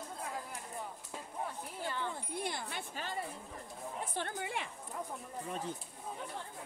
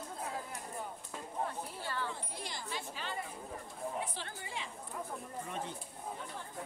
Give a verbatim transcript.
不让紧呀，不让紧呀，拿钱了，还锁着门呢。哪锁门了？不让紧。